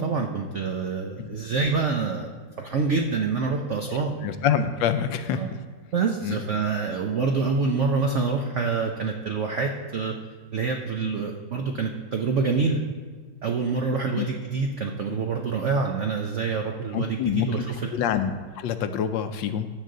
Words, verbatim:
طبعًا كنت إزاي بقى أنا فرحان جدًا إن أنا رُحت أسوان. فاهمك، فاهمك. آه، بس ف إمم. وبرضه أول مرّة مثلًا أروح كانت الواحات اللي هي بال برضه كانت تجربة جميلة، أول مرّة أروح الوادي الجديد كانت تجربة برضه رائعة، إن أنا إزاي أروح الوادي ممكن الجديد ممكن وأشوف تحكي ال لي عن أحلى تجربة فيهم؟